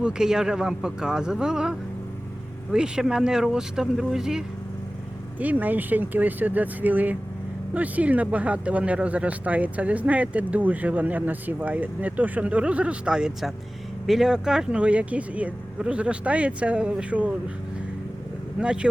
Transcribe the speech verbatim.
Луки я вже вам показувала. Вище мене ростом, друзі. І меншенькі ось сюди цвіли. Ну, сильно багато вони розростаються. Ви знаєте, дуже вони насівають. Не то, що розростаються. Біля кожного якийсь розростається, що наче